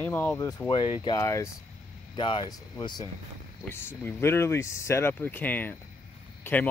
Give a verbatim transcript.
Came all this way, guys. Guys, listen. We we literally set up a camp. Came